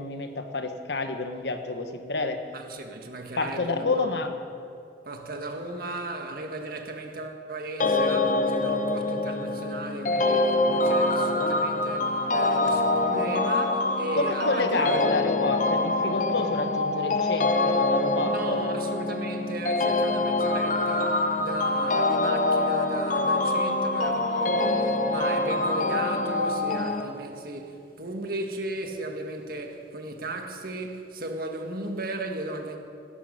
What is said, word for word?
mi metto a fare scali per un viaggio così breve. Ah, sì, parto da Roma. Parte da Roma, arriva direttamente a Valencia, c'è l'aeroporto internazionale, quindi non c'è assolutamente nessun problema. Come è collegato l'aeroporto? È difficoltoso raggiungere il centro dell'aeroporto? No, assolutamente, è circa una mezz'oretta di macchina da, dal centro all'aeroporto, ma è ben collegato sia con i mezzi pubblici, sia ovviamente con i taxi. Se vuole un Uber glielo organizziamo